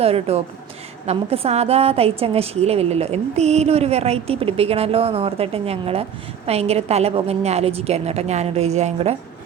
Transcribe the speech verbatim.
ഒരു ടോപ്പ്. നമുക്ക് സാധാ തയ്ച്ചങ്ങ് ശീലമില്ലല്ലോ, എന്തെങ്കിലും ഒരു വെറൈറ്റി പിടിപ്പിക്കണമല്ലോ എന്ന് ഓർത്തിട്ട് ഞങ്ങൾ ഭയങ്കര തല പുകഞ്ഞ് ആലോചിക്കായിരുന്നു കേട്ടോ, ഞാനും റീജയും കൂടെ.